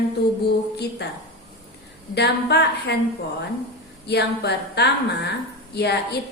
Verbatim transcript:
tubuh kita. Dampak handphone yang pertama yaitu